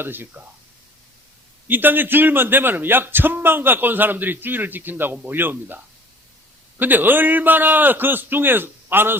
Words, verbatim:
받으실까? 이 땅에 주일만 되면 약 천만 가까운 사람들이 주일을 지킨다고 몰려옵니다. 근데 얼마나 그 중에 많은